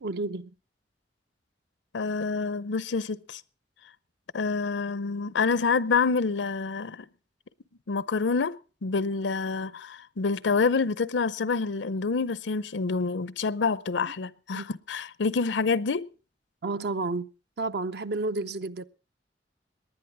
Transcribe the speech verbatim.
قوليلي. أه بصي يا ستي. أه انا ساعات بعمل آه، مكرونه بال آه، بالتوابل بتطلع شبه الاندومي، بس هي مش اندومي وبتشبع وبتبقى احلى. ليكي في الحاجات دي؟ اه طبعا طبعا بحب النودلز جدا.